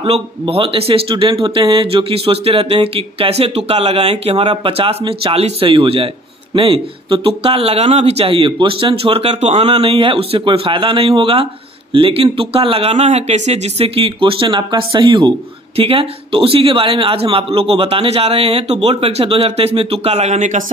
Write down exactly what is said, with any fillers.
लोग बहुत ऐसे स्टूडेंट होते हैं जो कि सोचते रहते हैं कि कैसे तुक्का लगाएं कि हमारा पचास में चालीस सही हो जाए। नहीं, तो तुक्का लगाना भी चाहिए, क्वेश्चन छोड़कर तो आना नहीं है, उससे कोई फायदा नहीं होगा, लेकिन तुक्का लगाना है कैसे जिससे कि क्वेश्चन आपका सही हो। ठीक है, तो उसी के बारे में आज हम आप लोग को बताने जा रहे हैं। तो बोर्ड परीक्षा दो हज़ार तेईस में तुक्का लगाने का